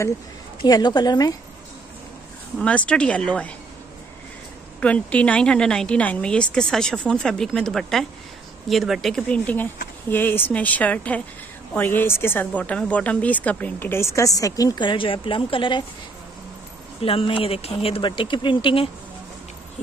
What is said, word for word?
Yellow colour में, mustard yellow है, twenty nine hundred ninety nine में। ये इसके साथ शिफॉन फैब्रिक में दुपट्टा है, ये दुपट्टे की प्रिंटिंग है, ये इसमें शर्ट है और ये इसके साथ बॉटम है, बॉटम भी इसका प्रिंटेड है। इसका सेकंड कलर जो है प्लम कलर है, प्लम में ये देखें ये दुपट्टे की प्रिंटिंग है,